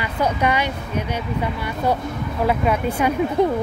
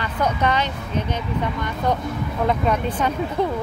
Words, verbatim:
Masuk guys, kita bisa masuk oleh gratisan tuh.